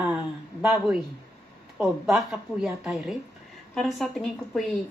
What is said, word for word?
uh, baboy o baka po yata rin. Para sa tingin ko po